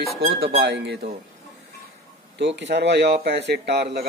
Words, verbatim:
इसको दबाएंगे तो तो किसान भाई आप ऐसे टार लगा